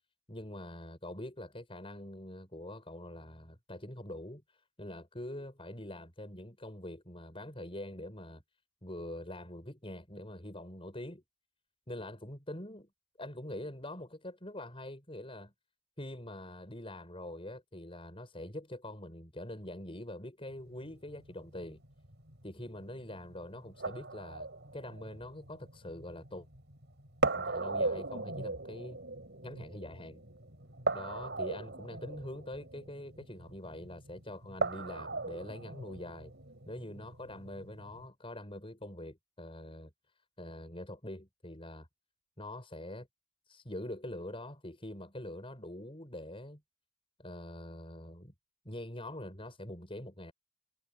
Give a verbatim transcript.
Nhưng mà cậu biết là cái khả năng của cậu là tài chính không đủ, nên là cứ phải đi làm thêm những công việc mà bán thời gian để mà vừa làm vừa viết nhạc để mà hy vọng nổi tiếng. Nên là anh cũng tính, anh cũng nghĩ là đó một cái cách rất là hay, có nghĩa là khi mà đi làm rồi á thì là nó sẽ giúp cho con mình trở nên dạn dĩ và biết cái quý cái giá trị đồng tiền. Thì khi mà nó đi làm rồi nó cũng sẽ biết là cái đam mê nó có thực sự gọi là tồn tại lâu dài hay không, hay chỉ là một cái ngắn hạn hay dài hạn. Đó thì anh cũng đang tính hướng tới cái cái cái trường hợp như vậy, là sẽ cho con anh đi làm để lấy ngắn nuôi dài. Nếu như nó có đam mê với nó có đam mê với cái công việc ờ, ờ, nghệ thuật đi, thì là nó sẽ giữ được cái lửa đó. Thì khi mà cái lửa đó đủ để uh, nhen nhóm rồi, nó sẽ bùng cháy một ngày.